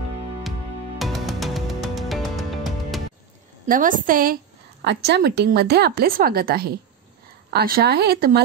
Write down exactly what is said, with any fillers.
नमस्ते. आजच्या मीटिंगमध्ये आपले स्वागत आहे. आशा आहे तुम्हाला